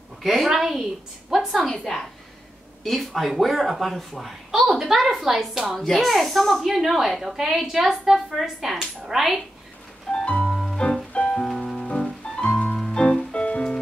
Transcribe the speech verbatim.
Okay? Right. What song is that? If I Were a Butterfly. Oh, the butterfly song. Yes. Yes, some of you know it, okay? Just the first stanza, right?